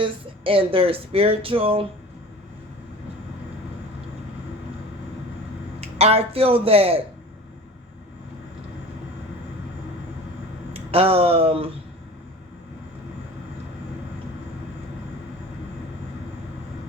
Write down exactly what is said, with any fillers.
and their spiritual. I feel that um,